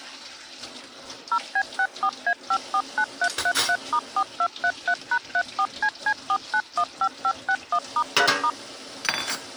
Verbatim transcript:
(no speech)